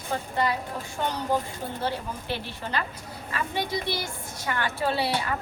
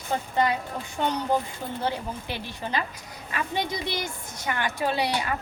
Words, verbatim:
সস্তায় অসম্ভব সুন্দর এবং ট্রেডিশনাল। আপনি যদি চলে